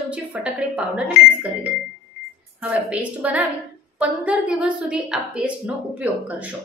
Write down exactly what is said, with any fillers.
ચમચી ફટકડી પાવડરને મિક્સ કરી દો। હવે પેસ્ટ બનાવી પંદર દિવસ સુધી આ પેસ્ટનો ઉપયોગ કરશો।